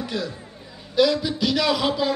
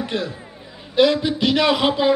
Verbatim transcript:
e bi dina khapar